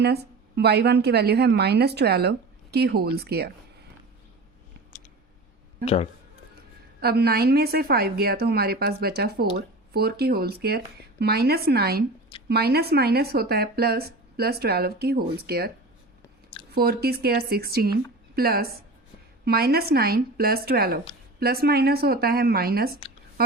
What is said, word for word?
Minus Y one की value है minus twelve की होल स्क्वायर। चल अब नाइन में से फाइव गया तो हमारे पास बचा फोर, फोर की whole square minus nine, minus minus होता है प्लस, प्लस ट्वेल्व की होल स्क्वायर, फोर की square sixteen plus minus nine plus twelve, plus minus होता है माइनस